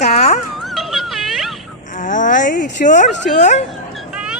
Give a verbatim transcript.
Có. Ơi, sure, sure.